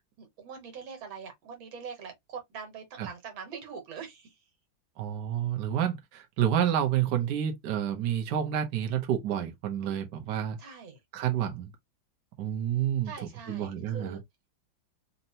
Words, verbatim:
อืม งวดนี้ได้เลขอะไรอะ งวดนี้ได้เลขอะไร กดดันไป ต หลครับ ังจากนั้นไม่ถูก เลย อ๋อ หรือว่า หรือว่าเราเป็นคนที่ เอ่อ มีโชคด้านนี้แล้วถูกบ่อย คนเลยแบบว่าใช่ คาดหวัง อืม ใถูก ชถ่ ูกบ่อยด้ๆ ควยเหืรอ? อ